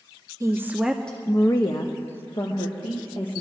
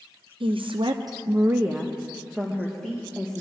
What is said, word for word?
He swept Maria from her feet as he